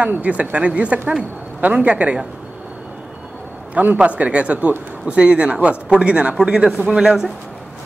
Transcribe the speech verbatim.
जीत सकता नहीं, जीत सकता नहीं। कानून क्या करेगा? कानून पास करेगा ऐसा तो उसे ये देना, बस फुटगी देना, फुटगी दे सुकून मिला उसे।